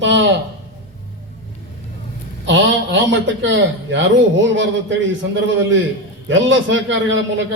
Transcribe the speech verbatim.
ಆ ಆ ಮಟ್ಟಕ್ಕೆ ಯಾರೂ ಹೋಗಬಾರ್ದು ಅಂತೇಳಿ ಈ ಸಂದರ್ಭದಲ್ಲಿ ಎಲ್ಲ ಸಹಕಾರಿಗಳ ಮೂಲಕ